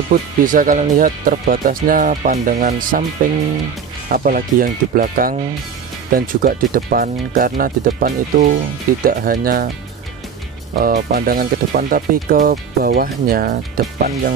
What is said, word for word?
tersebut bisa kalian lihat terbatasnya pandangan samping, apalagi yang di belakang dan juga di depan, karena di depan itu tidak hanya uh, pandangan ke depan tapi ke bawahnya, depan yang